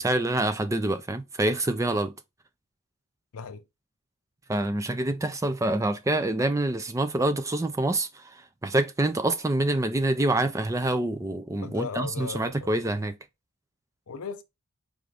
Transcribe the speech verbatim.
السعر اللي انا احدده بقى، فاهم؟ فيخسف بيها الارض. ده حقيقي. فالمشاكل دي بتحصل، ف- فعشان كده دايما الاستثمار في الارض خصوصا في مصر محتاج تكون انت اصلا من المدينه دي وعارف اهلها و... و... ده وانت اه اصلا ده سمعتك كويسه هناك. ولازم